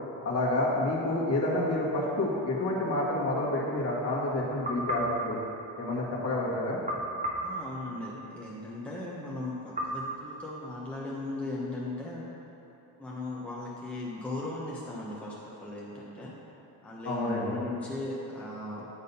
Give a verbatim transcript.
అలాగా మీకు ఏదన్నా మీరు ఫస్టు ఎటువంటి మాటలు మొదలుపెట్టి మీరు ఆ కాన్వర్జేషన్ డీప్ అయ్యారు? ఏమన్నా చెప్పగలుగుతారా? ఆ! అవునండి. ఏంటంటే, మనం కొత్త వ్యక్తులతో మాట్లాడే ముందు ఏంటంటే, మనం వాళ్ళకి గౌరవాన్ని ఇస్తామండి ఫస్ట్ ఆఫ్ ఆల్ ఏంటంటే, ఆళ్ళేమన్నా మన అవునండి. గురించి ఆహ్